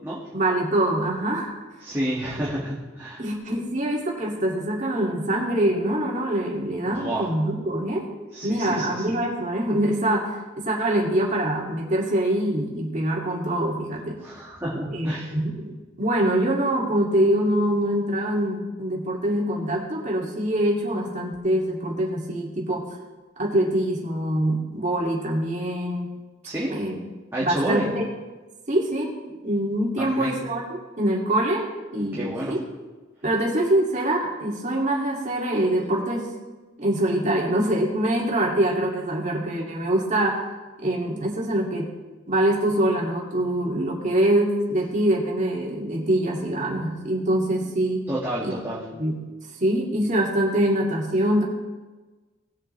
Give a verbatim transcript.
¿no? Vale todo, ajá. Sí. Y sí he visto que hasta se sacan sangre, no, no, no, le, le dan Wow. con duro, ¿eh? Sí, sí, Mira, sí, sí. admiro eso, ¿eh? Esa, esa valentía para meterse ahí y, y pegar con todo, fíjate. Eh, bueno, yo no, como te digo, no, no he entrado en, en deportes de contacto, pero sí he hecho bastantes deportes así, tipo atletismo, vóley también, ¿Sí? eh, ¿Ha hecho vóley? bastante. Sí, sí, un Ah, tiempo hice genial. vóley en el cole Qué y bueno. sí, pero te soy sincera, eh, soy más de hacer eh, deportes en solitario, no sé, me introvertida creo que soy, porque me gusta, eh, eso es en lo que vales tú sola, ¿no? Tú, lo que des de ti depende de, de ti, ya si ganas. Entonces sí, Total, y, total. y- sí, hice bastante natación